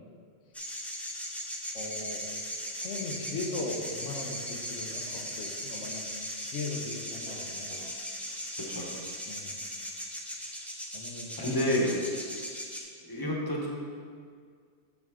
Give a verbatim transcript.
어, 성우님 뒤에서 웬만하면 보시는 약간 그 만약 뒤에서 보시는 거 아니에요? 근데 이것도